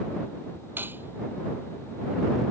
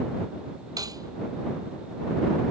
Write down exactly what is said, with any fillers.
(no speech)